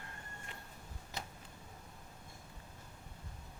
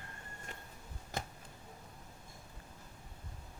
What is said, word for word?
(no speech)